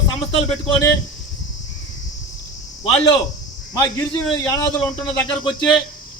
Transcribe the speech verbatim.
సంస్థలు పెట్టుకొని వాళ్ళు మా గిరిజన యానాదులు ఉంటున్న దగ్గరకు వచ్చి